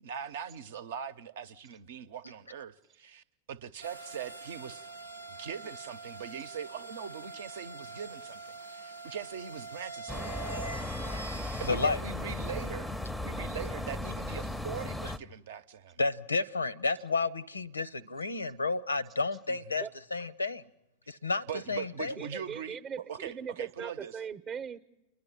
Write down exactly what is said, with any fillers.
Now, now he's alive and as a human being walking on earth. But the text said he was given something, but yeah, you say, oh no, but we can't say he was given something. We can't say he was granted something. But yet we read later, we read later that even the authority was given back to him. That's different. That's why we keep disagreeing, bro. I don't think that's the same thing. It's not but, the same but, thing. But would you agree? Even if, okay, even if okay, it's not like the this. same thing,